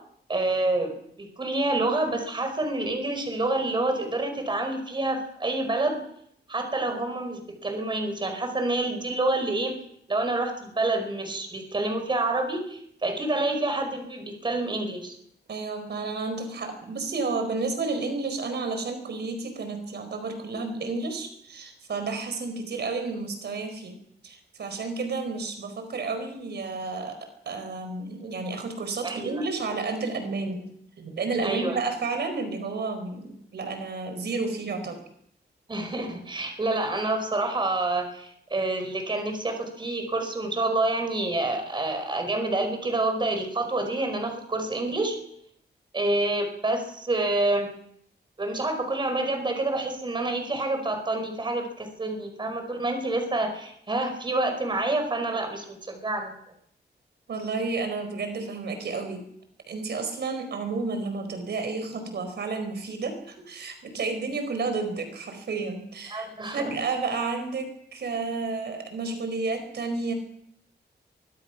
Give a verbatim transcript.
آه بيكون ليها لغة، بس حاسة ان الانجليش اللغة اللي هو تقدري تتعاملي فيها في اي بلد، حتى لو هما مش بيتكلموا انجليش. يعني حاسة ان هي دي اللغة اللي ايه، لو انا رحت في بلد مش بيتكلموا فيها عربي، فاكيد الاقي فيها حد بي- بيتكلم انجليش. ايوه فعلا عندك حق. بصي هو بالنسبه للانجليش انا علشان كليتي كانت يعتبر كلها بالانجليش، فده حسن كتير قوي من مستواي فيه. فعشان كده مش بفكر قوي آه، آم، يعني اخد كورسات في ايوه، الانجليش على قد الالماني، لان الالماني ايوه. بقى فعلا اللي هو لا انا زيرو فيه يعتبر. لا، لا، انا بصراحه آه، اللي كان نفسي اخد فيه كورس، وان شاء الله يعني آه، آه، اجمد قلبي كده وابدا الخطوه دي، ان انا اخد كورس انجليش. آه، بس آه، مش عارفه، كل ما باجي ابدا كده بحس ان انا ايه، في حاجه بتعطلني، في حاجه بتكسلني، فاهمه؟ طول ما انتي لسه ها في وقت معايا، فانا لا، مش متشجعه لسه. والله انا بجد فاهماكي قوي. انتي اصلا عموما لما بتبدأي اي خطوة فعلا مفيدة بتلاقي الدنيا كلها ضدك حرفيا. فجأة بقى عندك آه، مشغوليات تانية